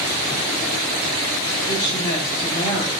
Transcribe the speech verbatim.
Who she meant to marry.